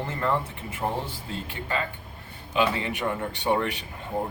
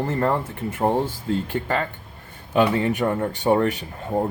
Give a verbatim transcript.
Only mount that controls the kickback of the engine under acceleration.